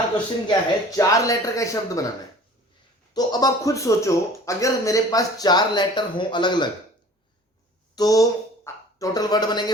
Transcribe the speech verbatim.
Question क्या है, चार लेटर का शब्द बनाना है। तो अब आप खुद सोचो, अगर मेरे पास चार लेटर हों अलग अलग तो टोटल वर्ड बनेंगे